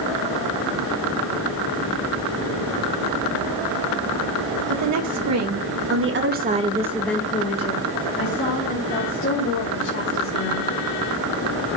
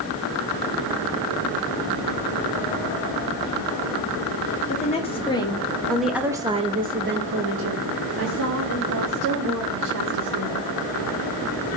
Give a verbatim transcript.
At the next spring, on the other side of this eventful winter, I saw and felt still more of Shasta's world.